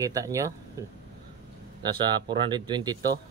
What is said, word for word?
Kita nyo, nasa four hundred twenty-two.